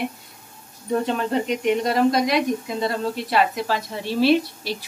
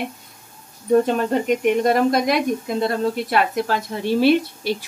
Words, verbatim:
दो चम्मच भर के तेल गरम कर लिया, जिसके अंदर हम लोग की चार से पांच हरी मिर्च, एक